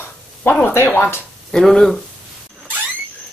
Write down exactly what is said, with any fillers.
What do they want? I don't know.